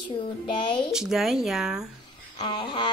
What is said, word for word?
Today. Today, yeah. I have